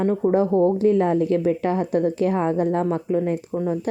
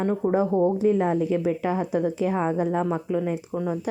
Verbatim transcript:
ನಾನು ಕೂಡ ಹೋಗಲಿಲ್ಲ ಅಲ್ಲಿಗೆ, ಬೆಟ್ಟ ಹತ್ತೋದಕ್ಕೆ ಆಗಲ್ಲ ಮಕ್ಕಳನ್ನ ಎತ್ಕೊಂಡು ಅಂತ